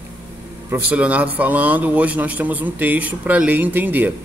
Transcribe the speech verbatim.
Professor Leonardo falando, hoje nós temos um texto para ler e entender.